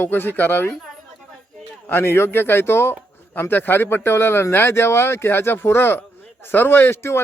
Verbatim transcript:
चौकशी करावी आणि योग्य काही तो आमच्या खारी पट्ट्यावाल्याला न्याय द्यावा की ह्याच्या पुढं सर्व एस टी